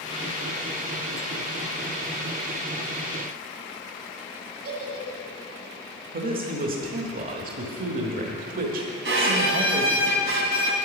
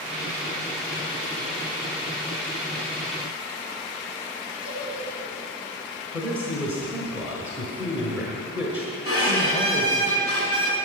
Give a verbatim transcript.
For this he was tantalized with food and drink, which